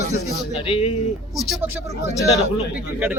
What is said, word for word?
उच्च पक्ष प्रमुख